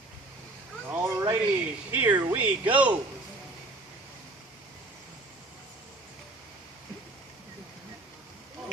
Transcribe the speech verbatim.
Alrighty, here we go.